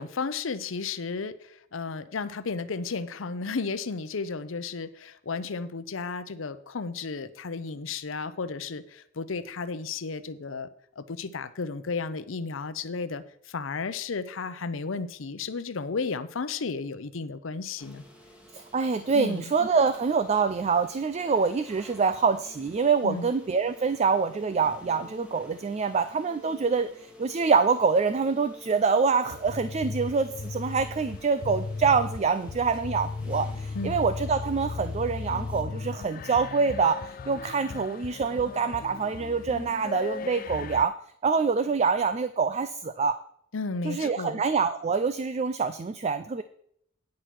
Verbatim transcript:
方式其实，呃，让它变得更健康呢？也许你这种就是完全不加这个控制他的饮食啊，或者是不对他的一些这个呃，不去打各种各样的疫苗啊之类的，反而是他还没问题，是不是这种喂养方式也有一定的关系呢？哎，对，你嗯。说的很有道理哈。其实这个我一直是在好奇，因为我嗯。跟别人分享我这个养养这个狗的经验吧，他们都觉得尤其是养过狗的人，他们都觉得，哇，很很震惊，说怎怎么还可以这个狗这样子养，你居然还能养活。因为嗯。我知道他们很多人养狗就是很娇贵的，又看宠物医生，又干嘛打防疫针，又这那的，又喂狗粮，然后有的时候养一养那个狗还死了，嗯，就是很没错。难养活，尤其是这种小型犬，特别